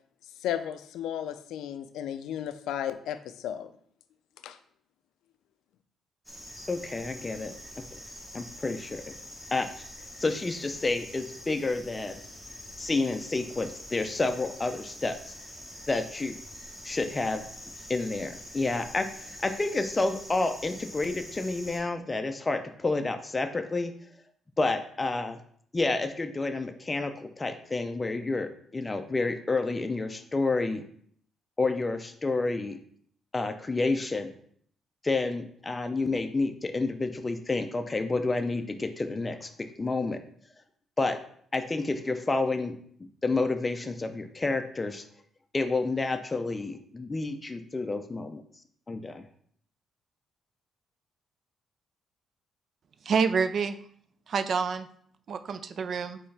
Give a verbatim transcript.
several smaller scenes in a unified episode. Okay, I get it. I'm pretty sure. Uh, so she's just saying it's bigger than scene and sequence. There's several other steps that you should have in there. Yeah, I I think it's so all integrated to me now that it's hard to pull it out separately. But uh, yeah, if you're doing a mechanical type thing where you're, you know, very early in your story or your story uh, creation, then um, you may need to individually think, okay, what do I need to get to the next big moment? But I think if you're following the motivations of your characters, it will naturally lead you through those moments. I'm done. Hey, Ruby. Hi, Dawn. Welcome to the room.